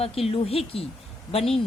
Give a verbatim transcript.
कि लोहे की बनी